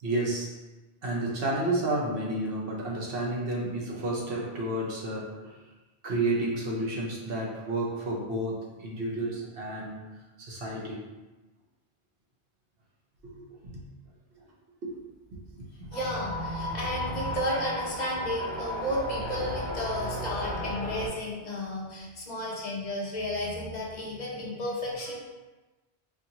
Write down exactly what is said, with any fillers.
Yes, and the challenges are many, you know, but understanding them is the first step towards uh, creating solutions that work for both individuals and society. Yeah, and with that understanding, uh, more people with uh, start embracing uh, small changes, realizing that even imperfection